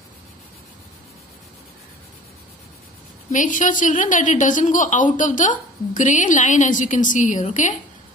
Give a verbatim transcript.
Make sure, children, that it doesn't go out of the gray line as you can see here, okay?